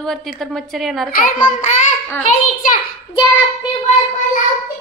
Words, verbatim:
वरती तर मच्छर येणारच.